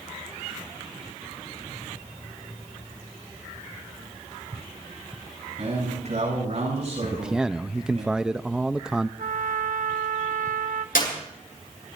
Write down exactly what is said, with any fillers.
And travel around the circle. The piano, he confided all the con